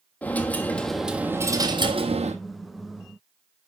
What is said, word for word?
(no speech)